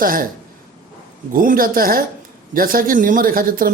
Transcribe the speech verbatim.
है, घूम जाता है, जैसा कि नियम रेखा चित्र